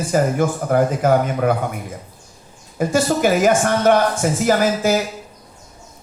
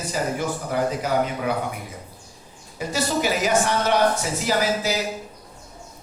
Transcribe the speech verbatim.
de Dios a través de cada miembro de la familia. El texto que leía Sandra sencillamente